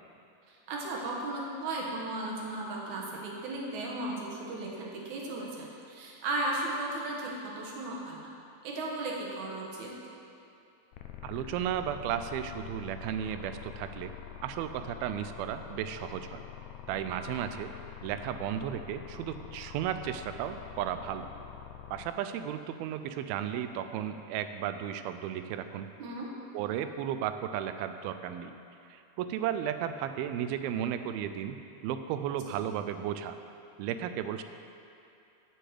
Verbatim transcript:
আচ্ছা, কখনো হয় কোনো আলোচনা বা ক্লাসে লিখতে লিখতে মনোযোগ শুধু লেখার দিকেই চলে যায়, আর আসল কথাটা ঠিক মতো শোনা হয় না। এটা হলে কি করা উচিত? আলোচনা বা ক্লাসে শুধু লেখা নিয়ে ব্যস্ত থাকলে আসল কথাটা মিস করা বেশ সহজ হয়। তাই মাঝে মাঝে লেখা বন্ধ রেখে শুধু শোনার চেষ্টাটাও করা ভালো। পাশাপাশি গুরুত্বপূর্ণ কিছু জানলেই তখন এক বা দুই শব্দ লিখে রাখুন। হুম। পরে পুরো বাক্যটা লেখার দরকার নেই। প্রতিবার লেখার ফাঁকে নিজেকে মনে করিয়ে দিন, লক্ষ্য হলো ভালোভাবে বোঝা, লেখা কেবল